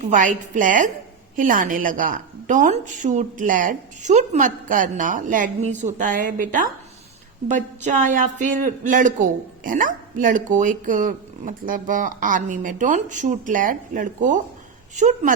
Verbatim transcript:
White flag हिलाने लगा। Don't shoot lead, shoot मत करना। लैड मीन्स होता है बेटा बच्चा या फिर लड़कों, है ना, लड़कों, एक मतलब आर्मी में। डोंट शूट लैड, लड़कों शूट मत